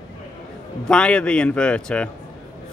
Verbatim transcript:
via the inverter